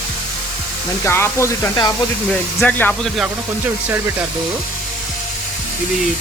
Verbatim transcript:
దానికి ఆపోజిట్ అంటే opposite exactly opposite కాకుండా కొంచెం ఇటు సైడ్ పెట్టారు డోరు. ఇది